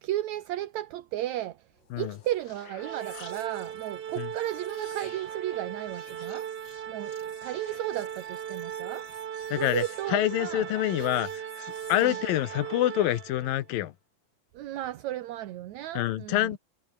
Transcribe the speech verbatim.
究明されたとて、生きてるのは今だから、もうこっから自分が改善する以外ないわけじゃん。もう仮にそうだったとしてもさ。だからね、改善するためには、ある程度のサポートが必要なわけよ。まあ、それもあるよね。うん、ちゃん